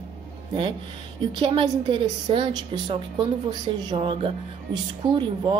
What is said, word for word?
né? E o que é mais interessante, pessoal, que quando você joga o escuro em volta,